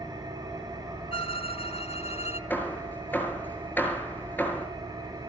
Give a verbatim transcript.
(no speech)